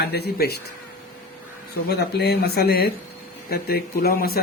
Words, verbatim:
कांद्याची पेस्ट सोबत आपले मसाले आहेत. त्यात एक पुलाव मसाला